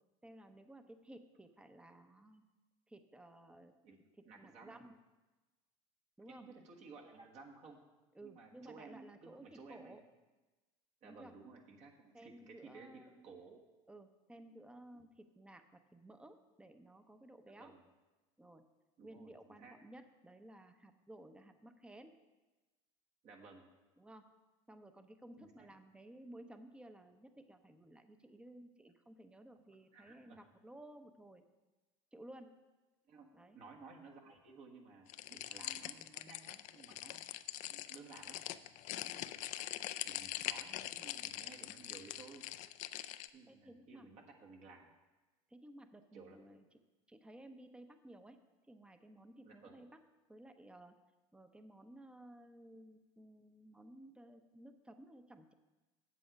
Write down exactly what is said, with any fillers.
Xem nào, nếu mà cái thịt thì phải là thịt ờ, Thịt thịt nạc nạc dăm, dăm, đúng em không không? biết là chỗ chị gọi là nạc dăm không, nhưng Ừ, mà nhưng mà chỗ đại loại em là tức chỗ mà thịt chỗ em cổ, ấy, dạ đúng vâng chưa? đúng rồi, chính xác, thịt Xen cái thịt giữa, đấy là thịt ở cổ. ừ, xen giữa thịt nạc và thịt mỡ để nó có cái độ Dạ béo. vâng, Rồi, đúng nguyên rồi, liệu chính quan xác. trọng nhất đấy là hạt dổi và hạt mắc khén, Dạ vâng, đúng không? Xong rồi còn cái công chính thức mà xác. làm cái muối chấm kia là nhất định là phải gửi lại cho chị, chứ chị không thể nhớ được thì thấy em đọc một lô một hồi, chịu luôn. Theo Đấy. nói nói thì nó dài thế thôi nhưng mà để mà làm nó nó nhanh lắm, nhưng mà nó đơn giản lắm. Chỉ mình chỉ nói mình nghe thì nó nhiều thế thôi, khi thế, mình thế nhưng khi mà mình bắt tay vào mình làm, thế nhưng mà đợt kiểu là vậy. chị chị thấy em đi Tây Bắc nhiều ấy, thì ngoài cái món thịt Dạ nướng Tây vâng, Bắc với lại ờ, ờ, cái món ờ, ừm, món ờ, nước chấm hay chẩm